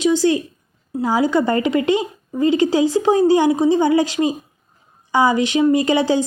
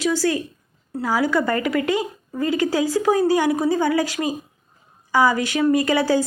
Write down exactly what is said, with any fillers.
చూసి నాలుక బయటపెట్టి వీడికి తెలిసిపోయింది అనుకుంది వరలక్ష్మి. ఆ విషయం మీకెలా తెలుసు